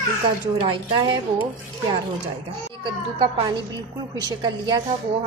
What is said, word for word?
कद्दू का जो रायता है वो तैयार हो जाएगा। ये कद्दू का पानी बिल्कुल खुश्क कर लिया था वो